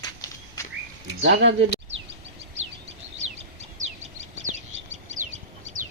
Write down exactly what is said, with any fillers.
দাদা